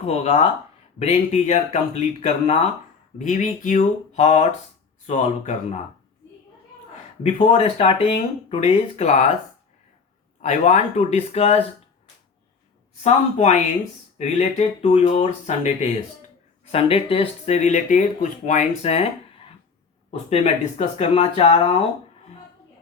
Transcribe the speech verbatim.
होगा brain teaser complete करना, वीवीक्यू hots solve करना। Before starting today's class, I want to discuss some points related to your Sunday test. Sunday test से related कुछ points हैं, उस पर मैं डिस्कस करना चाह रहा हूँ।